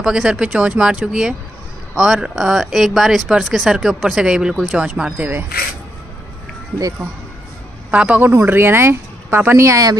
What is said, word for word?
पापा के सर पे चोंच मार चुकी है और एक बार स्पर्श के सर के ऊपर से गई बिल्कुल चोंच मारते हुए। देखो पापा को ढूंढ रही है ना, पापा नहीं आए अभी।